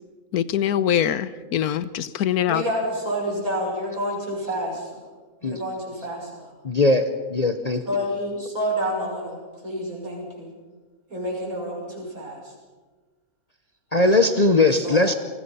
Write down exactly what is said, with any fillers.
making it aware, you know, just putting it out. You gotta slow this down. You're going too fast. You're going too fast. Yeah, yeah, thank you. Can you slow down a little, please and thank you. You're making it roll too fast. All right, let's do this. Let's